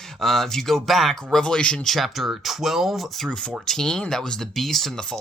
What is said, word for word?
Uh, if you go back, Revelation chapter twelve through fourteen, that was the beast and the false